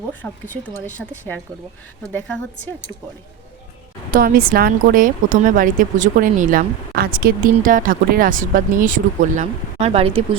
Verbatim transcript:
সব কিছুই তোমাদের সাথে শেয়ার করব। তো দেখা হচ্ছে একটু পরে। তো আমি স্নান করে প্রথমে বাড়িতে পুজো করে নিলাম। আজকের দিনটা ঠাকুরের আশীর্বাদ নিয়ে শুরু করলাম। আমার বাড়িতে পুজো